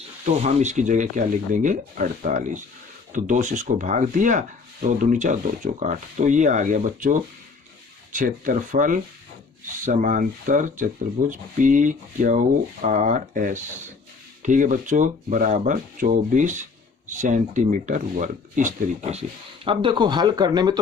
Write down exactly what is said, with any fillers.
तो हम इसकी जगह क्या लिख देंगे, अड़तालीस। तो दो से इसको भाग दिया, दो दूनी चार, दो चौक आठ। तो ये आ गया बच्चों क्षेत्रफल समांतर चतुर्भुज पी क्यू आर एस, ठीक है बच्चों, बराबर चौबीस सेंटीमीटर वर्ग। इस तरीके से अब देखो हल करने में तो